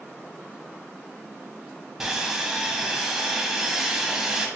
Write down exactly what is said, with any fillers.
(no speech)